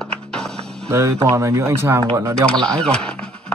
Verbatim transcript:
Đây toàn là những anh chàng gọi là đeo mặt nạ hết rồi.